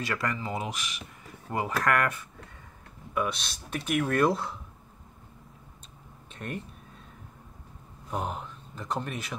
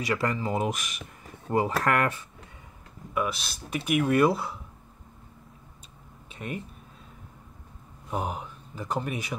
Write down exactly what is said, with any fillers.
Japan models will have a sticky wheel. Okay. Oh, the combination